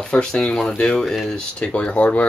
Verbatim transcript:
First thing you want to do is take all your hardware